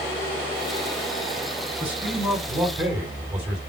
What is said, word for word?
The scheme of Wappay was